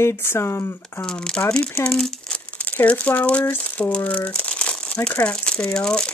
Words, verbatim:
made some um, bobby pin hair flowers for my craft sale,